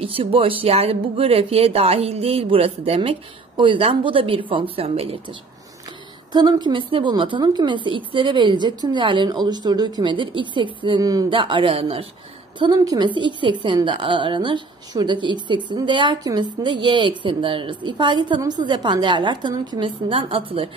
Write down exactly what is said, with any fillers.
içi boş, yani bu grafiğe dahil değil burası demek. O yüzden bu da bir fonksiyon belirtir. Tanım kümesini bulma. Tanım kümesi x'lere verilecek tüm değerlerin oluşturduğu kümedir. X ekseninde aranır. Tanım kümesi x ekseninde aranır. Şuradaki x ekseninin değer kümesinde y ekseninde ararız. İfadeyi tanımsız yapan değerler tanım kümesinden atılır.